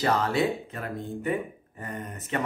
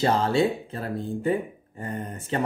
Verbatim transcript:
chiaramente, eh, si chiama